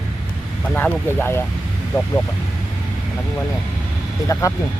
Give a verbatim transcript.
ปัญหาลูกใหญ่ๆอ่ะดอกๆอ่ะอะไรพวกนี้ติดตะครับอยู่